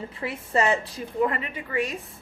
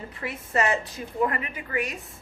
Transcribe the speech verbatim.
preset to four hundred degrees.